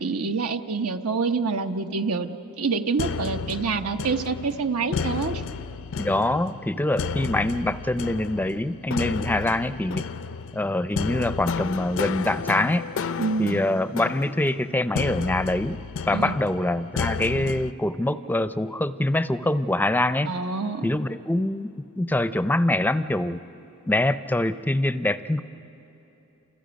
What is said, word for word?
Thì ý là em tìm hiểu thôi, nhưng mà làm gì tìm hiểu kỹ đến cái mức mà cái nhà nào thuê cho thuê xe máy trời ơi. Thì đó, thì tức là khi mà anh đặt chân lên đến đấy, anh lên Hà Giang ấy thì ờ, hình như là khoảng tầm ờ, gần rạng sáng ấy Ừm, thì ờ, bọn anh mới thuê cái xe máy ở nhà đấy và bắt đầu là ra cái cột mốc ờ, số không, km số không của Hà Giang ấy. ờ, Thì lúc đấy cũng, cũng trời kiểu mát mẻ lắm, kiểu đẹp, trời thiên nhiên đẹp kinh